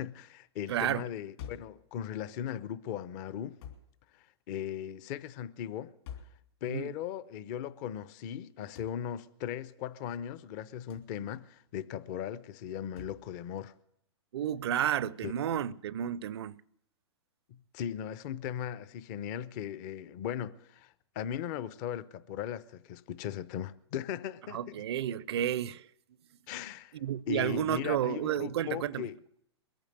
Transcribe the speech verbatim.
El tema Claro. de, bueno, con relación al grupo Amaru, eh, sé que es antiguo, Mm, pero eh, yo lo conocí hace unos tres, cuatro años gracias a un tema de Caporal que se llama Loco de Amor. Uh, claro, Eh, temón, temón, temón. sí, no, es un tema así genial que, eh, bueno, a mí no me gustaba el Caporal hasta que escuché ese tema. Ah, ok, ok. ¿Y, y Y algún mira, otro? hay un Uh, Cuenta, grupo cuéntame. que